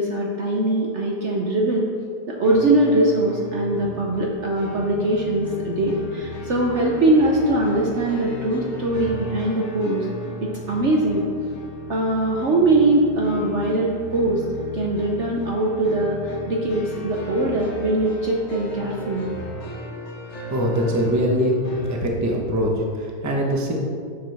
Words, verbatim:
are tiny, I can reveal the original resource and the public uh, publications date. So helping us to understand the true story behind the post. It's amazing uh, how many uh, viral posts can return out to the decades the older when you check them carefully. Oh, that's a really effective approach. And at the same